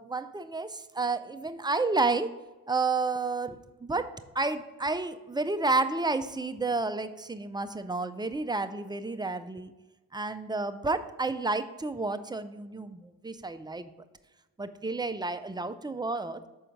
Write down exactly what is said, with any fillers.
One thing is, uh, even I lie, uh, but I I very rarely I see the like cinemas and all. Very rarely, very rarely. And uh, but I like to watch a new new movies. I like, but but really I like love to watch.